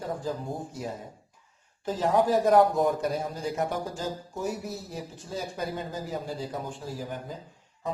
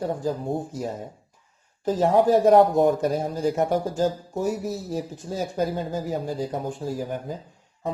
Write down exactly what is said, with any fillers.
तरफ जब मूव किया है तो यहाँ पे अगर आप गौर करें, हमने देखा था कि जब कोई भी, ये पिछले एक्सपेरिमेंट में भी हमने देखा मोशनल ईएमएफ में,